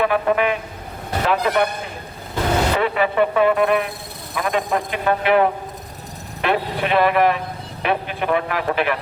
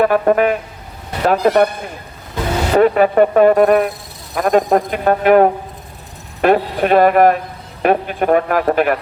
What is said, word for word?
মাধ্যমে জানতে পারছি বেশ এক সপ্তাহ ধরে আমাদের পশ্চিমবঙ্গেও বেশ কিছু জায়গায় বেশ কিছু ঘটনা ঘটে গেছে।